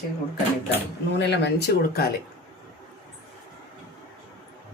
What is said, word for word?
ఉడకనిద్దాం. నూనెలో మంచిగా ఉడకాలి.